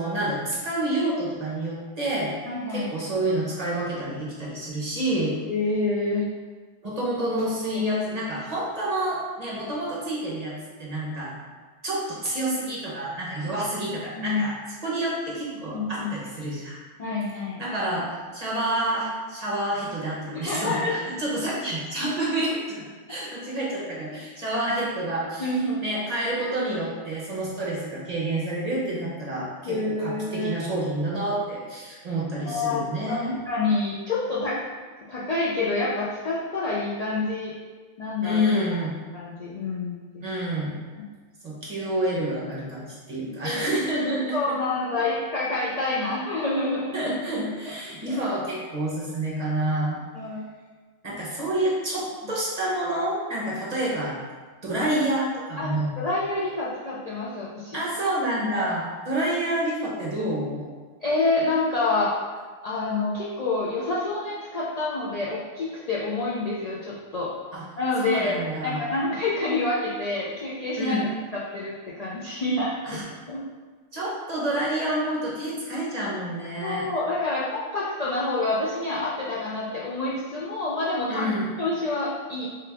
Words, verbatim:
なんだ、使う用途とかによって、結構そういうの使い分けたりできたりするしもともとの水圧なんかほんとのね、もともとついてるやつってなんか、ちょっと強すぎとか、なんか弱すぎとか、なんかそこによって結構あったりするじゃん。だから、シャワーシャワーヘッドで合ってるんですけど、ちょっとさっきちゃんと間違えちゃったけど、シャワーヘッドがね、変えることによって、そのストレスが軽減されるってなったら、結構画期的な商品だなって思ったりするよああ、確ね。かに、ちょっとた高いけど、やっぱ使ったらいい感じなんうだろうなっーん。て感じ。うん、です。うん。そう、QOL が上がる感じっていうか。そうなんだ、いつか買いたいな。今は結構おすすめかな。うん。なんかそういうちょっとしたもの、なんか例えば、ドライヤーとかあ、もドライヤーリファ使ってます、私。あ、そうなんだ。ドライヤーリファってどう？ええ、なんか、あの、結構良さそうなやつ買ったので、おっきくて重いんですよ、ちょっと。あ、なので、そうなんなんかだ。何回かに分けて、休憩しながらうん。使ってるって感じなんですあ、よ。ちょっとドライヤー重いと手疲れちゃうもんね。そう、だからコンパクトな方が私には合ってたかなって思いつつも、ま、でもう髪ん。の調子はいい